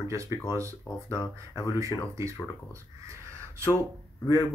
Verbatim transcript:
just because of the evolution of these protocols. So we are